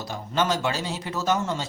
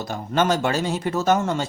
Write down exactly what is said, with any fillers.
होता हूँ, ना मैं बड़े में ही फिट होता हूँ, ना मैं